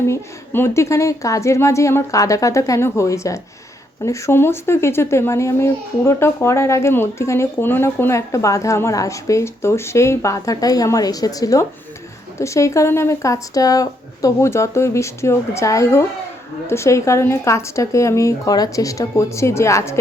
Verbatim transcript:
আমি মধ্যেখানে কাজের মাঝে আমার কাদা কাদা কেন হয়ে যায়, মানে সমস্ত কিছুতে মানে আমি পুরোটা করার আগে মধ্যেখানে কোনো না কোনো একটা বাধা আমার আসবে। তো সেই বাধাটাই আমার এসেছিলো। তো সেই কারণে আমি কাজটা তবু যতই বৃষ্টি হোক যাই হোক, তো সেই কারণে কাজটাকে আমি করার চেষ্টা করছি যে আজকে